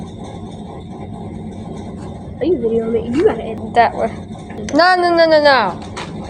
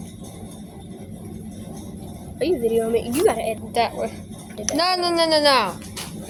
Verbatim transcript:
Are you videoing me? You gotta edit that one. No, no, no, no, no.